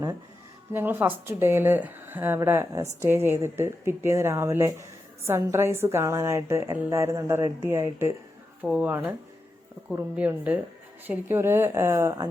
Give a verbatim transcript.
ഞങ്ങൾ ഫസ്റ്റ് ഡേയിൽ ഇവിടെ സ്റ്റേ ചെയ്തിട്ട് പിറ്റേന്ന് രാവിലെ സൺറൈസ് കാണാനായിട്ട് എല്ലാവരും നല്ല റെഡിയായിട്ട് പോവുകയാണ്. കുറുമ്പിയുണ്ട്. ശരിക്കും ഒരു